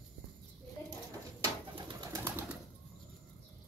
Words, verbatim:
(no speech)